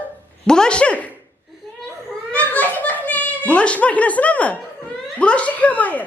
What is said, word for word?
Bulaşık. Bulaşık makinesine mi? Bulaşık yıkamayı.